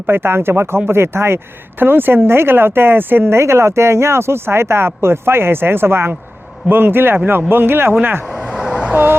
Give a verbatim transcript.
ไปต่างจังหวัดของประเทศไทยถนนเส้นไหนก็แล้วแต่เส้นไหนก็แล้วแต่ยาวสุดสายตาเปิดไฟให้แสงสว่างเบิ่งที่แรกพี่น้องเบิ่งที่แรกพุ่นน่ะโอ้